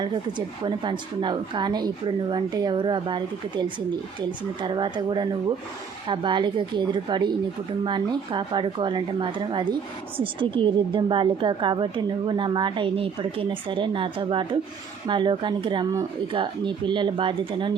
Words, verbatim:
బాలికకు చెప్పుకొని పంచుకున్నావు. కానీ ఇప్పుడు నువ్వంటే ఎవరో ఆ బాలికకు తెలిసింది. తెలిసిన తర్వాత కూడా నువ్వు ఆ బాలికకి ఎదురుపడి నీ కుటుంబాన్ని కాపాడుకోవాలంటే మాత్రం అది సృష్టికి విరుద్ధం బాలిక. కాబట్టి నువ్వు నా మాట విని ఇప్పటికైనా సరే నాతో పాటు మా లోకానికి రమ్ము. ఇక నీ పిల్లల బాధ్యతను